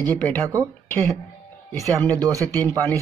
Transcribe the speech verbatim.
जी पेठा को, ठीक है। इसे हमने दो से तीन पानी